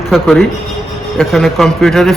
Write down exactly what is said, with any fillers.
পরীক্ষা করি। এখানে কম্পিউটারে